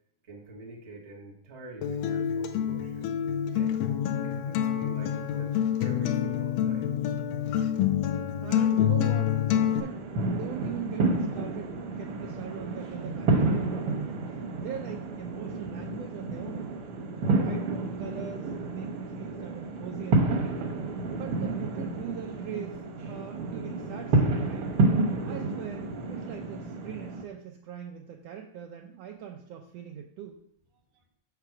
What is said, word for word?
can communicate an entirely different emotion. And it makes me like to put every single time. And you know what? But don't even get me started get me started on the rhythm action part. They're like emotional language on their own. Bright warm colors make you feel kind of cozy and happy. But the muted user interface, uh, during sad scene, right? I swear, it's like the screen itself is crying with the characters, and I can't stop feeling it too.